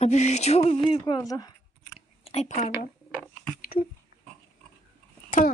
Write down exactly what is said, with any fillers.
Abi çok büyük oldu. Ay pardon.